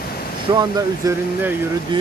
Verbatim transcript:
Şu anda üzerinde yürüdüğüm